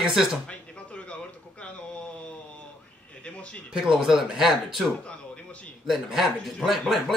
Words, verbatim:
system. Piccolo was letting him have it too. Letting him have it, just blam, blam, blam.